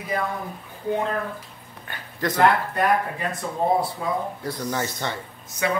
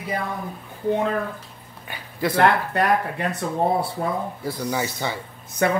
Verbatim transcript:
down corner, this flat is, back against the wall as well. This is a nice type. Seven